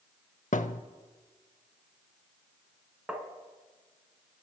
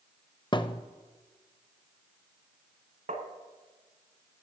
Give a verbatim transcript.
(no speech)